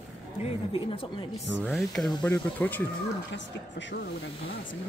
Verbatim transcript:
Alright, kaya mo ba yung kototsi? I wouldn't plastic for sure. I would have glass.